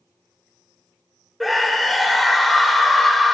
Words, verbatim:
(no speech)